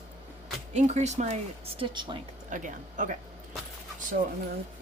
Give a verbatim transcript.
increase my stitch length again. Okay, so I'm going to